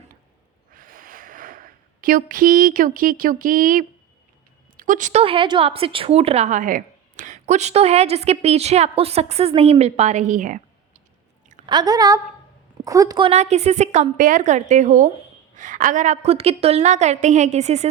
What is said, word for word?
क्योंकि क्योंकि क्योंकि कुछ तो है जो आपसे छूट रहा है, कुछ तो है जिसके पीछे आपको सक्सेस नहीं मिल पा रही है। अगर आप खुद को ना किसी से कंपेयर करते हो, अगर आप खुद की तुलना करते हैं किसी से,